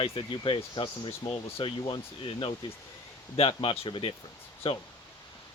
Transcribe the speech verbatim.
price that you pay as a customer is small, so you won't uh, notice that much of a difference. So